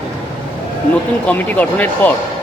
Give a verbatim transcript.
নতুন কমিটি গঠনের পর